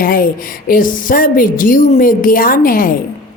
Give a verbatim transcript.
है, ये सब जीव में ज्ञान है।